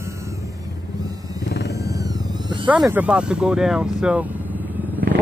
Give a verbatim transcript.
The sun is about to go down, so